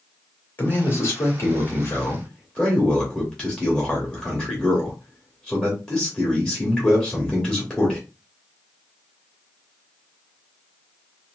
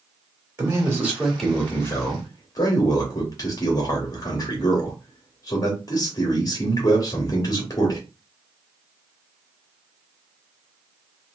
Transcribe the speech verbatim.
The man is a striking-looking fellow, very well equipped to steal the heart of a country girl, so that this theory seemed to have something to support it.